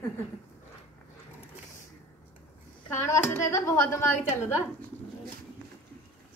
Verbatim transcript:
खाने वास्ते तो बहुत दिमाग चलदा।